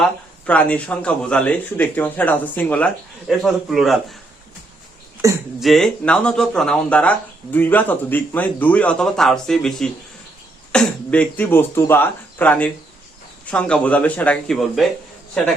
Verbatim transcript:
প্রাণীর সংখ্যা বোঝালে শুধু দেখতে পাচ্ছি সেটা হচ্ছে সিঙ্গুলার, এরপর হচ্ছে প্লুরাল, যে নাউন অথবা প্রনাউন দ্বারা দুই বা ততোধিক মানে দুই অথবা তার চেয়ে বেশি ব্যক্তি, বস্তু বা প্রাণীর সংখ্যা বোঝাবে সেটাকে কি বলবে? সেটা